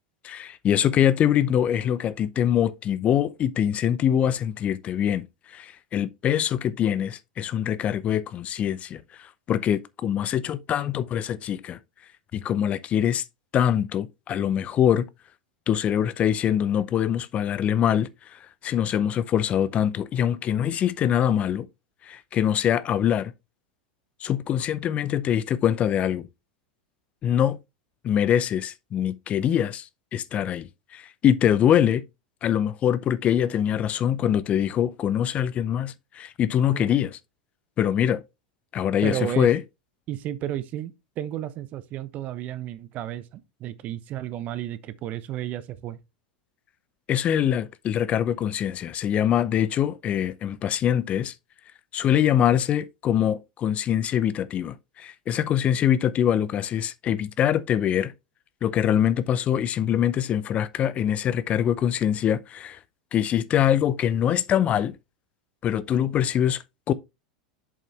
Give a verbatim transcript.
Y eso que ella te brindó es lo que a ti te motivó y te incentivó a sentirte bien. El peso que tienes es un recargo de conciencia, porque como has hecho tanto por esa chica y como la quieres tanto, a lo mejor tu cerebro está diciendo no podemos pagarle mal si nos hemos esforzado tanto. Y aunque no hiciste nada malo, que no sea hablar, subconscientemente te diste cuenta de algo. No mereces ni querías estar ahí. Y te duele a lo mejor porque ella tenía razón cuando te dijo, conoce a alguien más y tú no querías. Pero mira, ahora ella se Pero es, fue. y sí, pero y sí tengo la sensación todavía en mi cabeza de que hice algo mal y de que por eso ella se fue. Eso es el, el recargo de conciencia. Se llama, de hecho, eh, en pacientes, suele llamarse como conciencia evitativa. Esa conciencia evitativa lo que hace es evitarte ver lo que realmente pasó y simplemente se enfrasca en ese recargo de conciencia que hiciste algo que no está mal, pero tú lo percibes co-